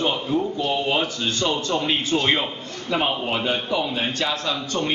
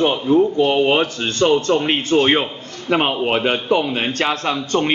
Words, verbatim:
说，如果我只受重力作用，那么我的动能加上重力。